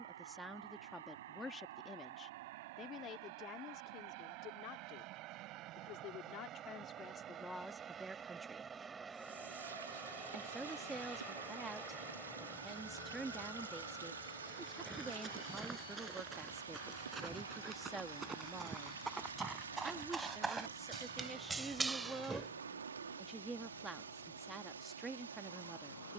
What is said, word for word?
At the sound of the trumpet, worshipped the image. They relate that Daniel's kinsmen did not do it, because they would not transgress the laws of their country. And so the sails were cut out, and the hens turned down and basted, and tucked away into Polly's little work-basket, ready for her sewing on the morrow. I wish there wasn't such a thing as shoes in the world. And she gave her flounce and sat up straight in front of her mother,